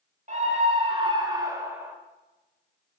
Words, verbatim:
(no speech)